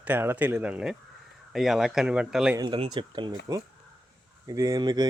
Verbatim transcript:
తేడా తెలియదండి. అవి ఎలా కనిపెట్టాలి ఏంటని చెప్తాను మీకు. ఇది మీకు